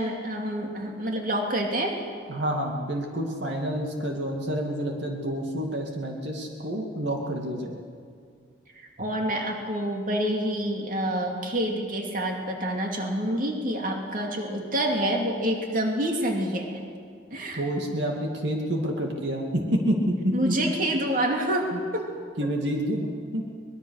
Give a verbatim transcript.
हम मतलब लॉक करते हैं। हाँ हाँ बिल्कुल फाइनल इसका जो आंसर है मुझे लगता है दो सौ टेस्ट मैचेस को लॉक कर दीजिए। और मैं आपको बड़े ही अ, खेद के साथ बताना चाहूंगी कि आपका जो उत्तर है वो एकदम ही सही है। तो इसमें आपने खेद क्यों प्रकट किया? मुझे खेद हुआ ना कि मैं जीत गई।